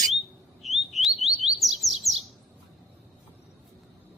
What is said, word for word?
(no speech)